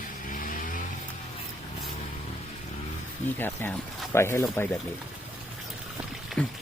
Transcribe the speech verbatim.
นี่ครับน้ำปล่อยให้ลงไปแบบนี้